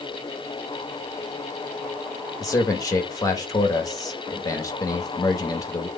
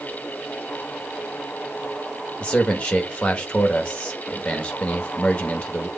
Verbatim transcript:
The serpent shape flashed toward us. It vanished beneath, merging into the